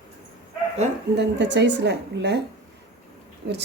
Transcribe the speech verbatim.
இந்த இந்த சைஸில் உள்ள